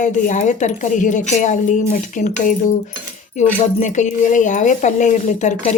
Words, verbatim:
ಇದು ಯಾವೇ ತರಕಾರಿ ಹೀರೆಕಾಯಿ ಆಗಲಿ ಮೆಣಸಿನ್ಕಾಯಿದು ಇವು ಬದನೆಕಾಯಿ ಇವೆಲ್ಲ ಯಾವೇ ಪಲ್ಯ ಇರಲಿ ತರಕಾರಿ